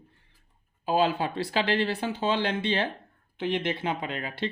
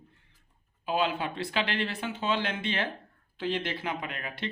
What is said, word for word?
और अल्फा, तो इसका डेरिवेशन थोड़ा लेंदी है तो ये देखना पड़ेगा, ठीक।